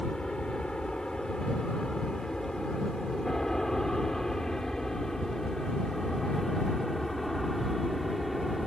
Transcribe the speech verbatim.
(no speech)